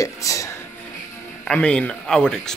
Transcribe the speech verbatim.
I mean, I would expect